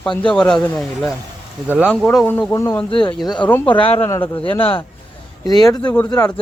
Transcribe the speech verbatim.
பஞ்சம் வராதுன்னு வைங்கள. இதெல்லாம் கூட ஒன்றுக்கு ஒன்று வந்து இது ரொம்ப ரேராக நடக்கிறது. ஏன்னா இதை எடுத்து கொடுத்துட்டு அடுத்த